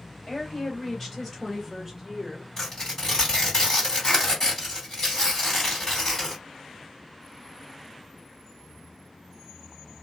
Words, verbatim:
ere he had reached his twenty-first year.